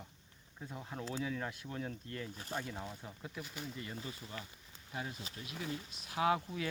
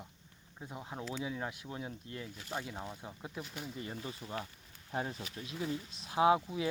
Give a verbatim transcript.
그래서 한 오 년이나 십오 년 뒤에 이제 싹이 나와서 그때부터는 이제 연도수가 다를 수 없죠. 지금 사구에